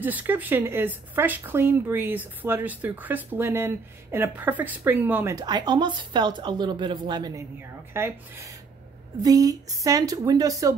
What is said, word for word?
Description is fresh, clean breeze flutters through crisp linen in a perfect spring moment. I almost felt a little bit of lemon in here, okay? The scent, windowsill